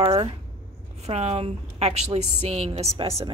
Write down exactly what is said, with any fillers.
from actually seeing the specimen.